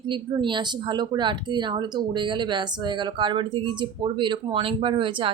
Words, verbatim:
ক্লিপগুলো নিয়ে আসি, ভালো করে আটকে দিই, না হলে তো উড়ে গেলে ব্যাস হয়ে গেল, কার বাড়িতে গিয়ে যে পড়বে এরকম অনেকবার হয়েছে।